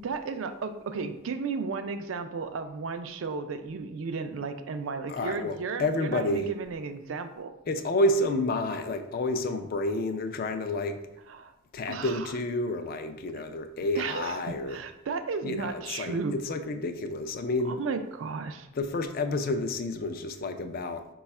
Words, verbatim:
That is not okay. Give me one example of one show that you you didn't like and why. Like you're right, you're everybody you're not giving an example. It's always some mind, like always some brain they're trying to like tap into, or like you know their A I or that is you know, not it's true. Like, it's like ridiculous. I mean, oh my gosh, the first episode of the season was just like about